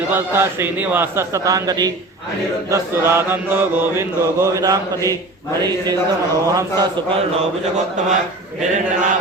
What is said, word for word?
उपस्था श्रीनिवासस्ततांगति अनिरुद्धस्सुरानंदो गोविंदो गोविदांपति मरीचिन्दमनोहंस सुपर्णो भुजगोत्तम